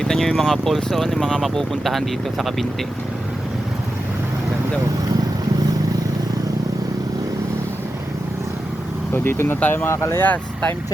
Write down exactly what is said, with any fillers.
Kita nyo yung mga falls on, yung mga mapupuntahan dito sa Cabinte. Ganda oh. So dito na tayo mga kalayas. Time check.